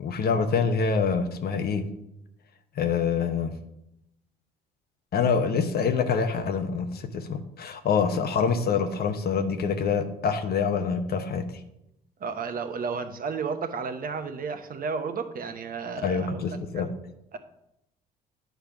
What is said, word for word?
وفي لعبة تانية اللي هي اسمها ايه، آه انا لسه قايل لك عليها حالا، نسيت اسمها. اه حرامي السيارات، حرامي السيارات دي كده كده احلى لعبة انا لعبتها في حياتي. آه، لو لو هتسألني برضك على اللعب اللي هي أحسن لعبة برضك يعني، آه، ايوه كنت هقول لك لسه سألك.